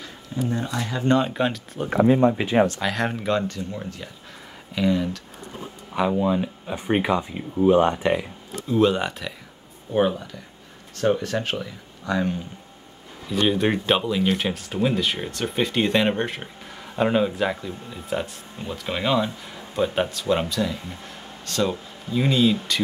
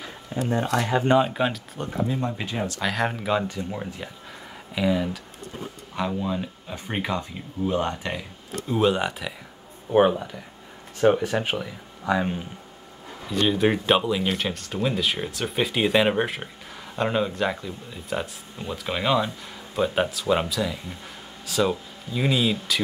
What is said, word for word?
And then I have not gone to, look, I'm in my pajamas. I haven't gone to Tim Hortons yet. And I won a free coffee, ooh a latte. Ooh a latte. Or a latte. So essentially, I'm, they're doubling your chances to win this year. It's their fiftieth anniversary. I don't know exactly if that's what's going on, but that's what I'm saying. So you need to